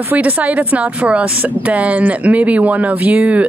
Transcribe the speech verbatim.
If we decide it's not for us, then maybe one of you